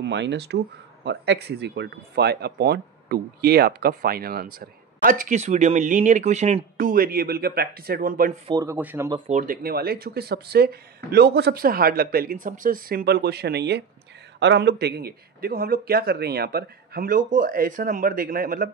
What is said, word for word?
Minus two और x is equal to five upon two. ये आपका फाइनल आंसर है। आज की इस वीडियो में linear equation in two variable के practice set one point four का क्वेश्चन नंबर फोर देखने वाले, जो कि सबसे लोगों को सबसे हार्ड लगता है, लेकिन सबसे सिंपल क्वेश्चन है ये। और हम लोग देखेंगे, देखो हम लोग क्या कर रहे हैं यहाँ पर, हम लोगों को ऐसा नंबर देखना है, मतलब